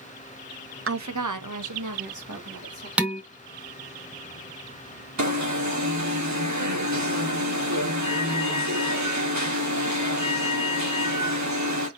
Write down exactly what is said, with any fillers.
I forgot, or I should never have spoken it. So.